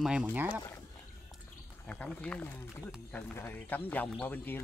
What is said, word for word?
mê màu nhái lắm. Cắm phía nha, trước cần rồi cắm vòng qua bên kia.